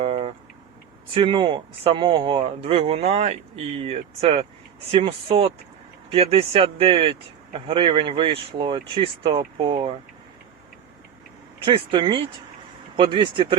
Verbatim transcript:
ціну самого двигуна, і це сімсот п'ятдесят дев'ять гривень вийшло чисто по чисто мідь, по двісті